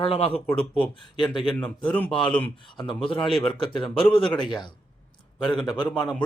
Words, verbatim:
தாராளமாக கொடுப்போம் என்ற எண்ணம் பெரும்பாலும் அந்த முதலாளி வர்க்கத்திடம் வருவது கிடையாது. வருகின்ற வருமானம்